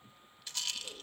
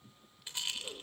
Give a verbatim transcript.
(no speech)